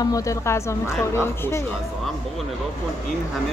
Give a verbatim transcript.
مدل غذا می‌خوری اوکی. خوش غذا هم بابا نگاه کن این همه